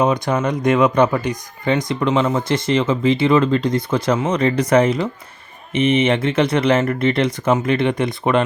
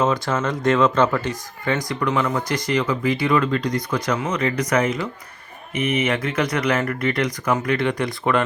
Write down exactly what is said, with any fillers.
Our channel దేవా properties. Friends, ఇప్పుడు మనం వచ్చేసి ఒక బీటీ రోడ్ బిట్ తీసుకొచ్చాము రెడ్ సాయిలో. ఈ అగ్రికల్చర్ ల్యాండ్ డీటెయిల్స్ కంప్లీట్గా తెలుసుకోవడానికి